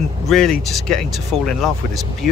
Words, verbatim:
Really just getting to fall in love with this beautiful